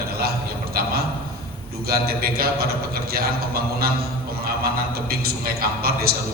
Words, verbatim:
adalah yang pertama, dugaan T P K pada pekerjaan pembangunan pengamanan tebing Sungai Kampar, Desa